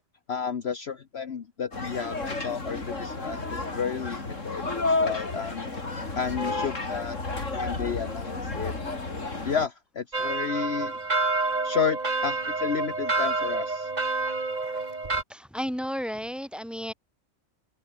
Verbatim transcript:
Um, the short time that we have to talk or to discuss is very limited. That's why um, I'm shocked that when they announce it, yeah, it's very short. Uh, it's a limited time for us. I know, right? I mean,